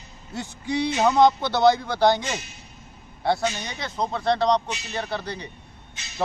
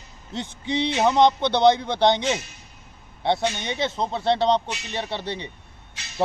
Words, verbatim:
इसकी हम आपको दवाई भी बताएंगे, ऐसा नहीं है कि सौ परसेंट हम आपको क्लियर कर देंगे।